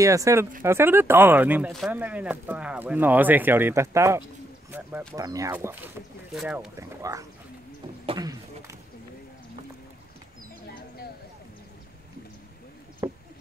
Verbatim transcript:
Y hacer, hacer de todo. Ni... No, si es que ahorita está... Está mi agua. ¿Quiere agua? Tengo agua.